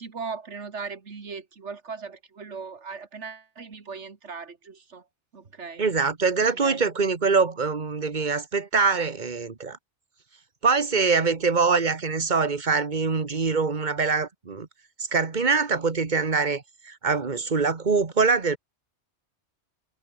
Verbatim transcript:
ti può prenotare biglietti, qualcosa, perché quello a- appena arrivi puoi entrare, giusto? Ok, Esatto, è gratuito e bene. quindi quello ehm, devi aspettare e entra. Poi se avete voglia, che ne so, di farvi un giro, una bella mm, scarpinata, potete andare a- sulla cupola del